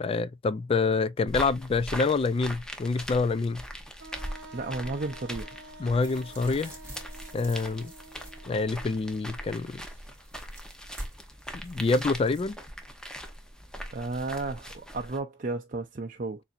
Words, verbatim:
آه، طب آه، كان بيلعب شمال ولا يمين؟ وينج شمال ولا يمين؟ لا هو مهاجم صريح. مهاجم صريح. آم، آه، اللي في ال... كان ديابلو تقريبا. اه قربت يا اسطى بس مش هو.